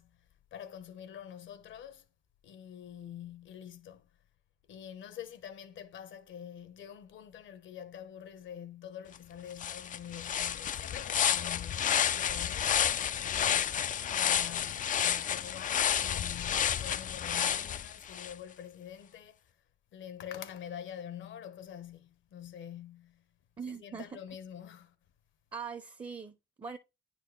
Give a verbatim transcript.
para consumirlo nosotros y, y listo. Y no sé si también te pasa que llega un punto en el que ya te aburres de todo lo que sale de Estados Unidos. Y luego el presidente le entrega una medalla de honor o cosas así. No sé si sientan lo mismo. Ay, sí. Bueno,